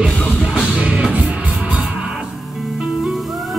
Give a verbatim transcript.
(no speech)